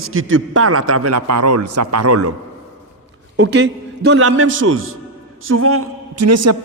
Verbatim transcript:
ce qui te parle à travers la parole, sa parole. Ok? Donc la même chose. Souvent, tu ne sais